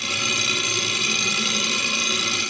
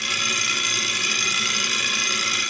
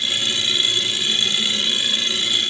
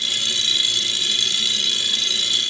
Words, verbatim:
(no speech)